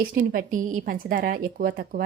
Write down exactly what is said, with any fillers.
టేస్ట్ని బట్టి ఈ పంచదార ఎక్కువ తక్కువ